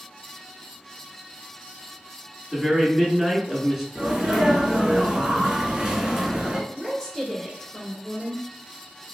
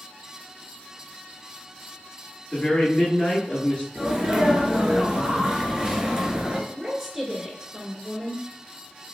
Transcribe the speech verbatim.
The very midnight of Miss Rich did it, exclaimed the woman.